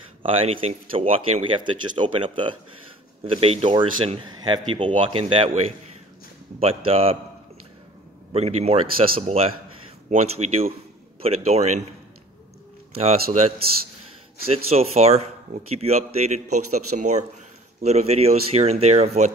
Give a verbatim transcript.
uh, anything to walk in. We have to just open up the the bay doors and have people walk in that way. But uh, we're going to be more accessible uh, once we do put a door in. Uh, so that's, that's it so far. We'll keep you updated, post up some more little videos here and there of what